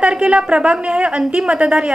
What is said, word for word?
तारखेला प्रभागनिहाय अंतिम मतदार